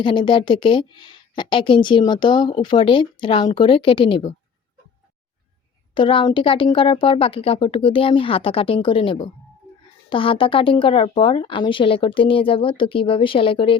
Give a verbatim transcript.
এখানে দেড় থেকে এক ইঞ্চির মতো উপরে রাউন্ড করে কেটে নেব। তো রাউন্ডটি কাটিং করার পর বাকি কাপড়টুকু দিয়ে আমি হাতা কাটিং করে নেব। তো হাতা কাটিং করার পর আমি সেলাই করতে নিয়ে যাব। তো কিভাবে সেলাই করি